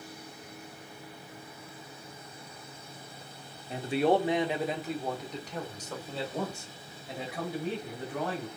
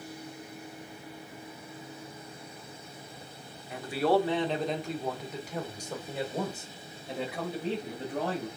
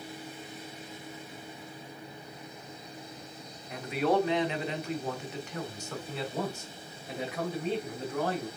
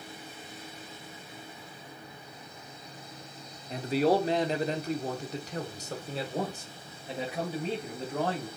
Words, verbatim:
And the old man evidently wanted to tell him something at once, and had come to meet her in the drawing room.